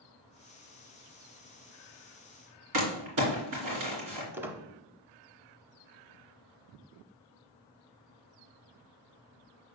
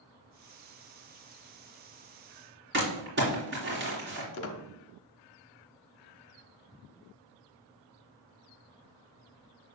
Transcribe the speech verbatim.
(no speech)